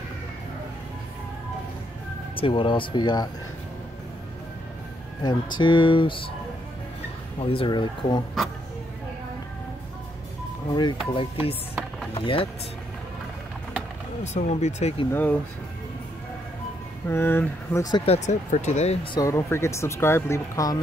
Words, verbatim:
Let's see what else we got. M twos. Oh, these are really cool. I don't really collect these yet, so I won't be taking those. And looks like that's it for today. So don't forget to subscribe, leave a comment.